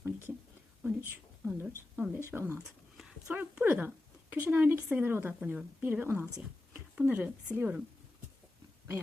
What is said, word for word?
on iki, on üç, on dört, on beş ve on altı. Sonra burada köşelerdeki sayılara odaklanıyorum. bir ve on altıya. Bunları siliyorum.